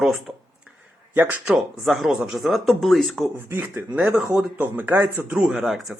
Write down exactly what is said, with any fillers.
просто. Якщо загроза вже занадто близько, вбігти не виходить, то вмикається друга реакція.